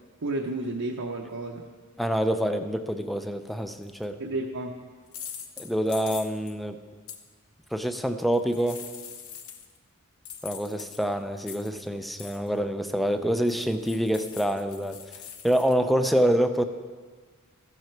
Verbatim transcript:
Pure tu se devi fare qualcosa. Ah no, devo fare un bel po' di cose in realtà, se sincero. Che devi fare? Devo dare um, processo antropico. Però cose strane, sì, cose stranissime. Non guardami questa cosa, cose scientifiche strane. Devo dare. Io ho un corso di laurea troppo